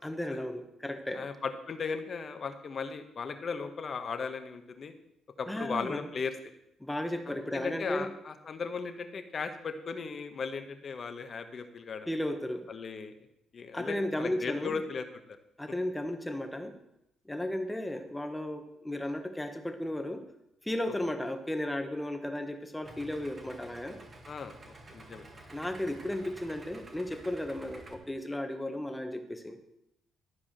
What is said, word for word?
అంతేనండి. అవును. కరెక్టే. ఆ! పట్టుకుంటే గనుక వాళ్ళకి మళ్ళీ వాళ్ళకి కూడా లోపల ఆడాలని ఉంటుంది. ఆ! ఒకప్పుడు వాళ్ళు కూడా ప్లేయర్సే. బాగా చెప్పారు. కాకపోతే ఏంటంటే ఇప్పుడెలాగంటే ఆహ్, ఆ సందర్భంలో ఏంటంటే క్యాచ్ పట్టుకొని మళ్ళీ ఏంటంటే వాళ్ళు హ్యాపీగా ఫీల్ కావడం. ఫీలవుతారు. మళ్ళీ ఎ అది అంటే నేను చాలా గమనించాను. గ్రేట్‌గా కూడా ఫీల్ అవుతుంటారు. అది నేను గమనించానన్నమాట. ఎలాగంటే వాళ్ళు మీరన్నట్టు క్యాచ్‌లు పట్టుకునేవారు. ఓకే. ఫీలవుతారన్నమాట. ఓకే. నేను ఆడుకునేవాడిని కదా! అని చెప్పేసి వాళ్ళు ఫీలయ్యేవారన్నమాట అలాగా. ఆ! ఓకే. నిజమే. నాకది ఎప్పుడనిపించిందంటే నేను చెప్పాను కదా! మరి ఒక ఏజ్‌లో ఆడేవాళ్ళం అలా అని చెప్పేసి.